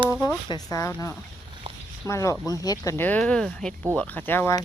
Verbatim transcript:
โอ้แต่เช้าเนาะมาเลาะเบิ่งเฮ็ดกันเด้อเฮ็ดปวกเขาเจ้าว่า